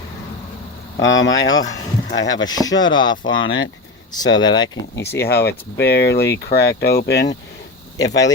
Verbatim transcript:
Um, I, uh, I have a shut off on it so that I can, you see how it's barely cracked open. If I